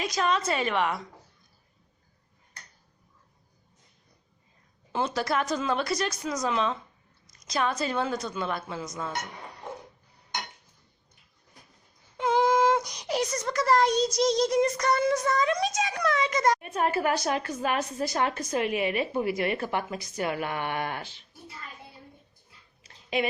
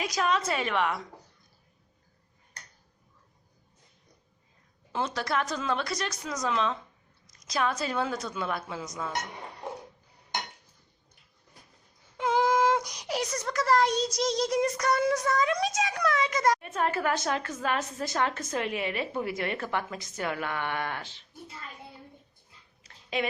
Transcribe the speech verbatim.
Kağıt helva. Mutlaka tadına bakacaksınız ama. Kağıt helvanın da tadına bakmanız lazım. Hmm, e, siz bu kadar yiyeceği yediniz, karnınız ağrımayacak mı arkadaşlar? Evet arkadaşlar, kızlar size şarkı söyleyerek bu videoyu kapatmak istiyorlar. Evet.